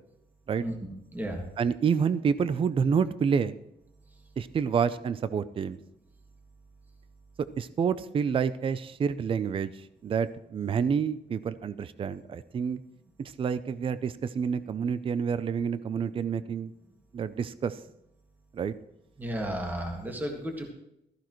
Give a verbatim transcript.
right? Yeah. And even people who do not play still watch and support teams. So sports feel like a shared language that many people understand. I think it's like if we are discussing in a community and we are living in a community and making the discuss, right? Yeah, that's a good